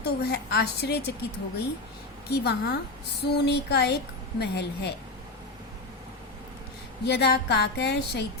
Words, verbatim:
तो वह आश्चर्यचकित हो गई कि वहां सोने का एक महल है। यदा काकः शयित्वा